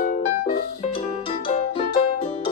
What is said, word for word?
(no speech)